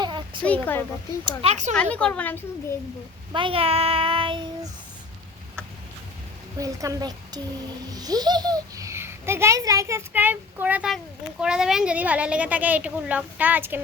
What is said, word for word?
তুই করবে তুই করবে আমি করব না আমি শুধু দেখব bye guys welcome back to তো গাইস লাইক সাবস্ক্রাইব করে থাক করে দেবেন যদি ভালো লেগে থাকে এইটুকু ব্লগটা আজকে